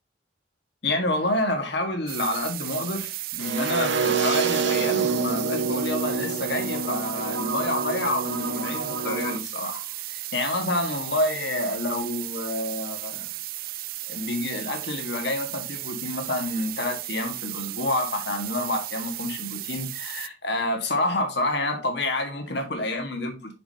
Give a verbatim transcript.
يعني والله أنا باحاول على قد ما أقدر إن أنا أقلل الغياب، وما ابقاش باقول يالّا أنا لسه جاي فنضيّع ضيّع ون ونعيد بالطريقة دي الصراحة. يعني مثلًا والله لو بييجي الأكل اللي بيبقى جاي مثلًا فيه بروتين مثلًا تلات أيام في الأسبوع، فإحنا عندنا أربع أيام ما فيهمش بروتين. آآ بصراحة، بصراحة يعني أنا الطبيعي عادي ممكن آكل أيام من غير بروتين.